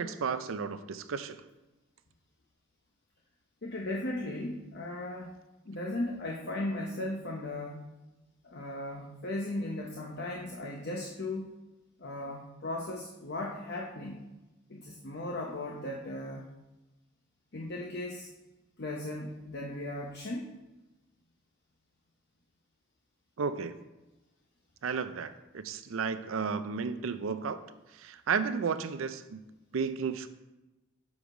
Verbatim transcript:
It sparks a lot of discussion. It definitely uh, doesn't. I find myself on the uh, facing in that sometimes I just to uh, process what happening. It's more about that uh, intelligence pleasant than reaction. Okay, I love that. It's like a mental workout. I've been watching this baking show